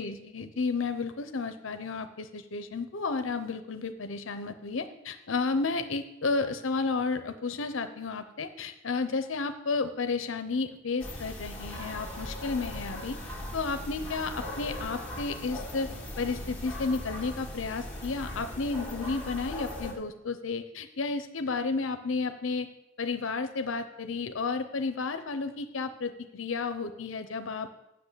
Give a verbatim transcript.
जी, जी, जी, मैं बिल्कुल समझ पा रही हूँ आपकी सिचुएशन को और आप बिल्कुल भी परेशान मत होइए। अ, मैं एक अ, सवाल और पूछना चाहती हूँ आपसे। अ, जैसे आप परेशानी फ़ेस कर रहे हैं, आप मुश्किल में हैं अभी, तो आपने क्या अपने आप से इस परिस्थिति से निकलने का प्रयास किया? आपने एक दूरी बनाई अपने दोस्तों से या इसके बारे में आपने अपने परिवार से बात करी और परिवार वालों की क्या प्रतिक्रिया होती है जब आप